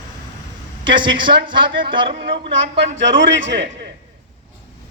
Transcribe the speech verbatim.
કે શિક્ષણ સાથે ધર્મનું જ્ઞાન પણ જરૂરી છે.